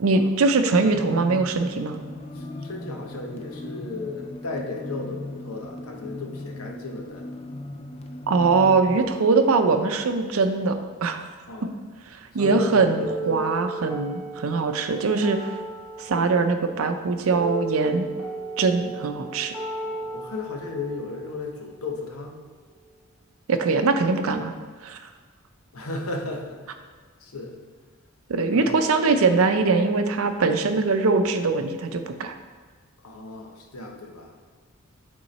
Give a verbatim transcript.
你就是纯鱼头吗？没有身体吗？身体好像也是带点肉的骨头的，它可能就撇干净了再弄。哦，鱼头的话，我们是用蒸的，啊，也上很滑，很很好吃，就是撒点儿那个白胡椒盐蒸，很好吃，哦，我看到好像有人有人用来煮豆腐汤。也可以啊。那肯定不敢了。是。对，鱼头相对简单一点，因为它本身那个肉质的问题，它就不干。哦，是这样对吧？